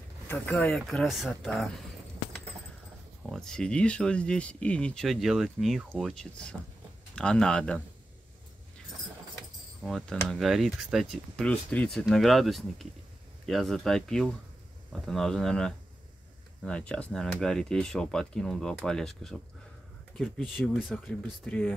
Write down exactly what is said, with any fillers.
Такая красота. Вот сидишь вот здесь и ничего делать не хочется, а надо. Вот она горит. Кстати, плюс тридцать на градуснике. Я затопил. Вот она уже, наверное, не знаю, час, наверное, горит. Я еще подкинул два полежка, чтобы кирпичи высохли быстрее.